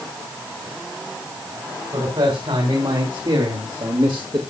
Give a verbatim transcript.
For the first time in my experience, I missed the